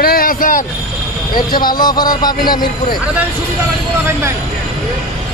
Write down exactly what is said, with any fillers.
এর চেয়ে ভালো অফার আর পাবি না মিরপুরে।